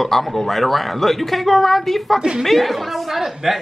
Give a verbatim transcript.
I'm gonna go right around. Look, you can't go around D fucking Mills. That